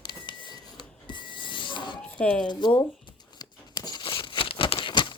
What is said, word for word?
세로